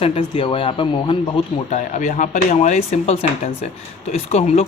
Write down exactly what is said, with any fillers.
Sentence दिया हुआ है, यहाँ पर मोहन बहुत मोटा है। अब यहाँ पर ही हमारे सिंपल सेंटेंस है, तो इसको हम लोग